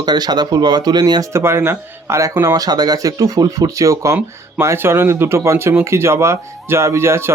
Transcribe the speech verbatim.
সহকারে সাদা ফুল বাবা তুলে নিয়ে আসতে পারে না। আর এখন আমার সাদা গাছে একটু ফুল ফুটছেও কম। মায়ের চরণে দুটো পঞ্চমুখী জবা, জয়া বিজয়া